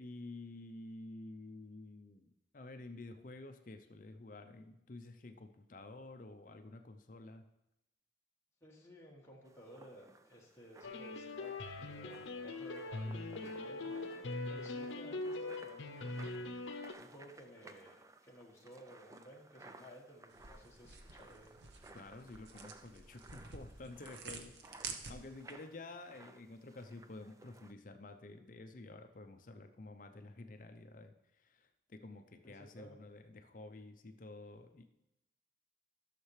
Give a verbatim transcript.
Y a ver, en videojuegos que sueles jugar, en- tú dices que en computador o alguna consola. Sí, sí, sí, en computadora, este, sí me gusta, eh, me acuerdo jugar el Red Dead. Pues últimamente he estado jugando un, un juego que me, que me gustó un buen, que se llama Elden Ring. No sé si has escuchado de él. Claro, sí lo conozco, de hecho, conozco bastante de juegos. Aunque si quieres ya eh, en otra ocasión podemos profundizar más de, de eso y ahora podemos hablar como más de la generalidad de, de como que Sí, qué sí, hace claro. uno de, de hobbies y todo. Y,